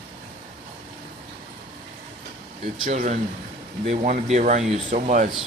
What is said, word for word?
The children, they want to be around you so much.